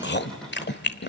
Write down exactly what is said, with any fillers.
(no speech)